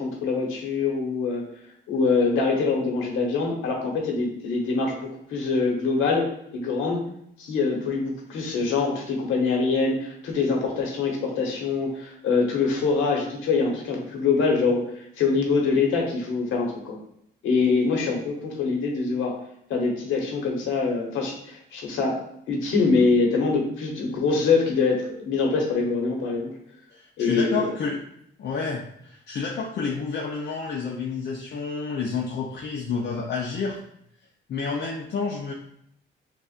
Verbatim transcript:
prendre la voiture ou heu, ou heu, d'arrêter vraiment de manger de la viande. Alors qu'en fait, il y a des des démarches beaucoup plus, heu, globales et grandes qui, heu, polluent beaucoup plus, genre toutes les compagnies aériennes, toutes les importations, exportations, heu, tout le forage et tout, tu vois? Il y a un truc un peu plus global, genre, c'est au niveau de l'État qu'il faut faire un truc, quoi. Et moi, je suis un peu contre l'idée de devoir faire des petites actions comme ça, heu, enfin, je je trouve ça utile, mais il y a tellement de plus de grosses œuvres qui doivent être mises en place par les gouvernements, par exemple. Je suis d'accord Et que ouais, je suis d'accord que les gouvernements, les organisations, les entreprises doivent agir, mais en même temps, je me